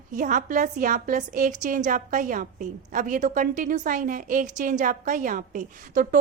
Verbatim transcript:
यहाँ प्लस यहाँ प्लस, एक चेंज आपका यहाँ पे। अब ये तो कंटिन्यू साइन है, एक चेंज आपका यहाँ पे। तो